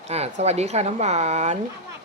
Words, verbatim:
อ่าสวัสดีค่ะน้ำหวาน